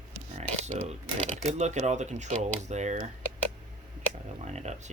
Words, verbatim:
Alright, so we have a good look at all the controls there. Try to line it up so